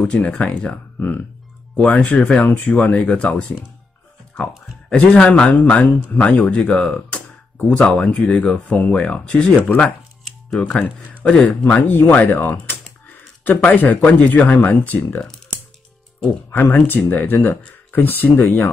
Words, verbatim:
近的看一下，嗯，果然是非常 G 一 的一个造型。好，哎、欸，其实还蛮蛮蛮有这个古早玩具的一个风味啊，其实也不赖，就看，而且蛮意外的啊，这掰起来关节居然还蛮紧的，哦，还蛮紧的，真的跟新的一样。